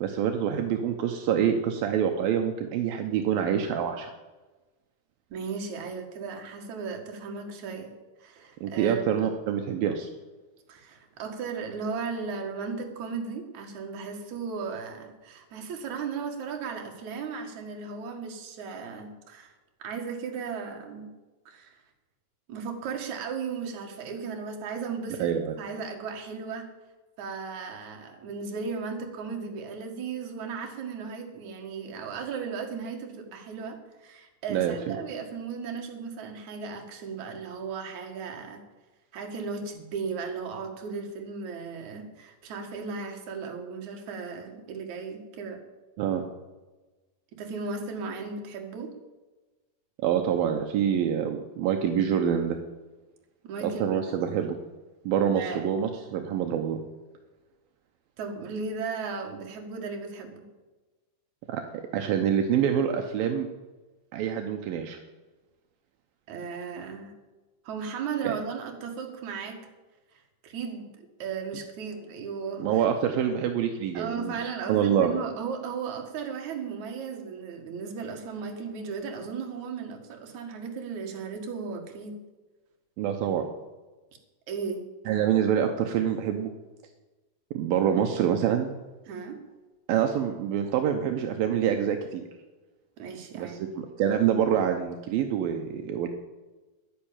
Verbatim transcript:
بس برضه باحب يكون قصة إيه، قصة عادي واقعية ممكن أي حد يكون عايشها أو عاشها. ماشي، أيوه كده حاسة بدأت أفهمك شوية. أنتِ إيه أكتر نوع أفلام بتحبيه أصلًا؟ اكتر اللي هو الرومانتك كوميدي، عشان بحسه بحس الصراحة ان انا بتفرج على افلام عشان اللي هو مش عايزة كده، بفكرش قوي ومش عارفة ايه وكده، انا بس عايزة انبسط، أيوه، أيوه. عايزة اجواء حلوة. فبالنسبة لي رومانتك كوميدي بيبقى لذيذ، وانا عارفة ان نهاية يعني او اغلب الوقت نهايته بتبقى حلوة. آه، أيوه ساعتها فهمت. بيبقى في المود ان انا اشوف مثلا حاجة اكشن بقى، اللي هو حاجة حاجة اللي هو تشدني بقى، اللي هو اقعد طول الفيلم آه، مش عارفة ايه اللي هيحصل او مش عارفة ايه اللي جاي كده. آه. انت في ممثل معين بتحبه؟ آه طبعًا في مايكل بي جوردن ده مايكل أكتر بي ممثل باحبه، جوردن برّه مصر، ده؟ جوّه مصر محمد رمضان. طب ليه ده بتحبه؟ ده ليه بتحبه؟ عشان الاتنين بيعملوا أفلام أي حد ممكن يعيشها. آه، هو محمد يعني رمضان اتفق معاك. كريد آه مش كريد، ايوه. ما هو أكتر فيلم باحبه ليه كريد اه يعني فعلا سبحان اكتر الله. فيلم، هو هو اكتر واحد مميز بالن- بالنسبه لاصلا مايكل بي جوردن، اظن هو من اكتر اصلا الحاجات اللي شهرته هو كريد. لأ طبعًا. ايه؟ أنا بالنسبة لي أكتر فيلم باحبه برّه مصر مثلًا، ها؟ أنا أصلًا من طبعي ما باحبش الأفلام اللي ليها أجزاء كتير، ماشي، بس ايوه. الكلام ده برّه عن كريد و